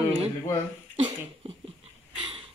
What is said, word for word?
Really well.